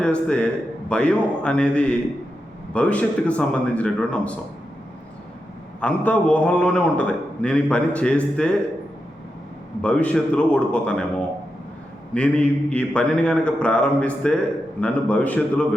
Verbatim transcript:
చేస్తే భయం అనేది భవిష్యత్తుకు సంబంధించినటువంటి అంశం. అంతా ఊహల్లోనే ఉంటుంది. నేను ఈ పని చేస్తే భవిష్యత్తులో ఓడిపోతానేమో, నేను ఈ ఈ పనిని కనుక ప్రారంభిస్తే నన్ను భవిష్యత్తులో